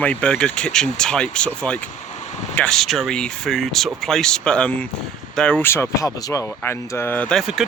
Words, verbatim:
My burger kitchen type sort of like gastro-y food sort of place, but um, they're also a pub as well, and uh, they have a good